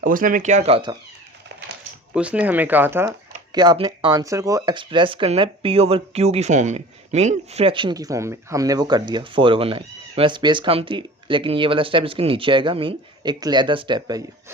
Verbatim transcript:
अब उसने हमें क्या कहा था, उसने हमें कहा था कि आपने आंसर को एक्सप्रेस करना है पी ओवर क्यू की फॉर्म में, मीन फ्रैक्शन की फॉर्म में। हमने वो कर दिया फोर ओवर नाइन। मेरा स्पेस कम थी लेकिन ये वाला स्टेप इसके नीचे आएगा, मीन एक लैदर स्टेप है ये।